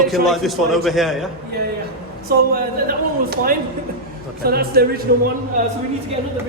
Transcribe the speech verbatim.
Looking like this one over here, yeah? Yeah, yeah. So uh, that, that one was fine. Okay. So that's the original one. Uh, so we need to get another